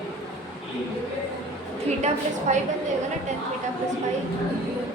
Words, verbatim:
Theta plus five बन जाएगा ना, टेन थीटा प्लस फाइव।